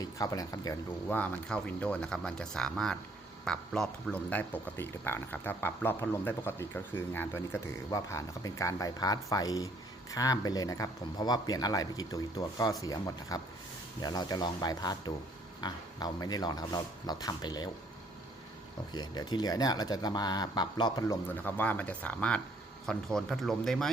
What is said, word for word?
เข้าไปแล้วครับเดี๋ยวดูว่ามันเข้า Windows นะครับมันจะสามารถปรับรอบพัดลมได้ปกติหรือเปล่านะครับถ้าปรับรอบพัดลมได้ปกติก็คืองานตัวนี้ก็ถือว่าผ่านแล้วก็เป็นการไบพาสไฟข้ามไปเลยนะครับผมเพราะว่าเปลี่ยนอะไรไปกี่ตัวกี่ตัวก็เสียหมดนะครับเดี๋ยวเราจะลองไบพาสดูอ่ะเราไม่ได้ลองนะครับเราเราทำไปแล้วโอเคเดี๋ยวที่เหลือเนี่ยเราจะมาปรับรอบพัดลมดูนะครับว่ามันจะสามารถคอนโทรลพัดลมได้ไหม